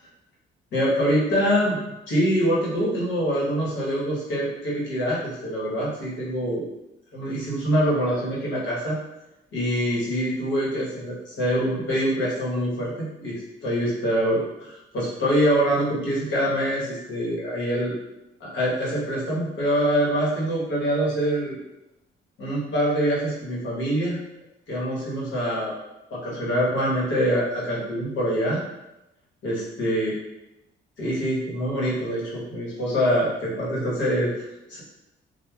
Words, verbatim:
Mira, ahorita sí, igual que tú, tengo algunos adeudos que que liquidar, este, la verdad, sí tengo hicimos una remodelación aquí en la casa y sí tuve que hacer hacer un pedir un préstamo muy fuerte y estoy, este, pues, estoy ahorrando con quince cada mes, este, ahí el a ese préstamo, pero además tengo planeado hacer un par de viajes con mi familia, que vamos a irnos a vacacionar nuevamente a a Cancún, por allá. Este, sí, sí, muy bonito, de hecho, mi esposa, que en paz descanse,